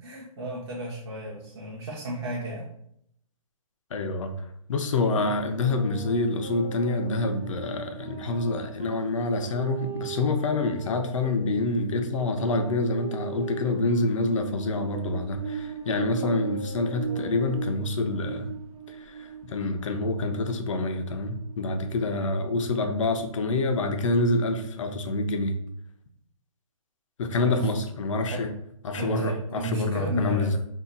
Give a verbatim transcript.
اه متابع شوية بس مش أحسن حاجة يعني. ايوه، بص هو الذهب مش زي الاصول التانية. الذهب آه، يعني بيحافظ نوعا ما على سعره، بس هو فعلا ساعات فعلا بين- بيطلع طلعة كبيرة زي ما انت قلت كده، وبينزل نزلة فظيعة برضه بعدها. يعني مثلا في السنة اللي فاتت تقريبا كان وصل، كان كان هو كان تلاتة آلاف وسبعمية تمام، بعد كده وصل أربعة آلاف وستمية، بعد كده نزل ألف أو تسعمية جنيه. الكلام ده في مصر، انا ما اعرفش ما اعرفش بره، ما اعرفش المشكلة بره كان عامل إن ازاي.